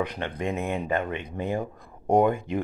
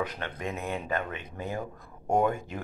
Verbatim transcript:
person have been in direct mail, or you